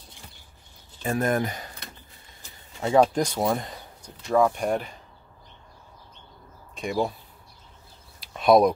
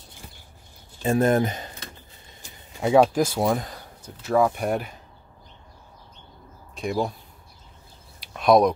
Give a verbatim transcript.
And then I got this one. It's a drop head cable, hollow